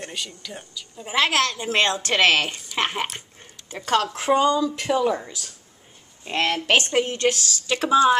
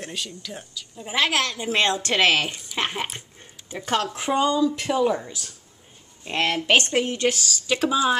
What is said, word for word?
finishing touch. Look what I got in the mail today. They're called chrome pillars. And basically you just stick them on